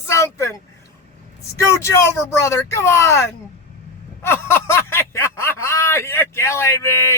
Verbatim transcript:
something. Scooch over, brother. Come on. Oh my God, you're killing me.